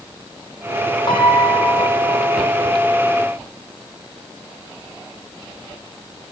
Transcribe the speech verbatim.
(no speech)